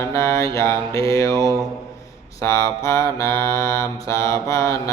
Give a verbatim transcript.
นาอย่างเดียวสัพพะนามสัพพะ